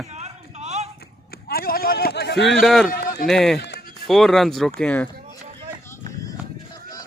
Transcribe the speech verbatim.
Fielder ने four runs रोके हैं।